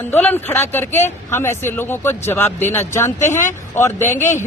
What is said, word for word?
आंदोलन खड़ा करके हम ऐसे लोगों को जवाब देना जानते हैं और देंगे।